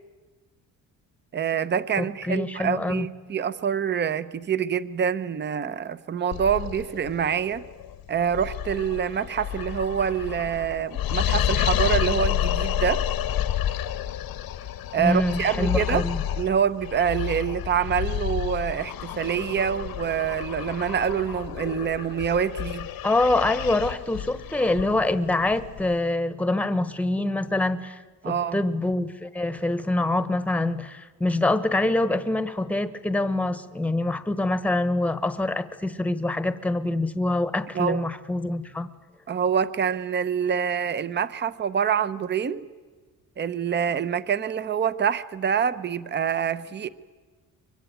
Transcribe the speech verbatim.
آه، ده كان حلو اوكي، حلو قوي. قوي، في آثار آه، كتير جدا. آه، في الموضوع بيفرق معايا. آه، رحت المتحف اللي هو ال- متحف الحضارة اللي هو الجديد ده. آه، امم رحتي قبل حلو كده؟ قوي. اللي هو بيبقى اللي اللي اتعمل له احتفالية ولما نقلوا المم... المومياوات ليه. اه ايوه، رحت وشفت اللي هو ابداعات آه، القدماء المصريين مثلا في اه، الطب وفي في الصناعات مثلا. مش ده قصدك عليه اللي هو بيبقى فيه منحوتات كده ومص يعني محطوطه مثلا، واثار اكسسوارز وحاجات كانوا بيلبسوها واكل هو محفوظ ومتحف. هو كان ال- المتحف عبارة عن دورين. ال- المكان اللي هو تحت ده بيبقى فيه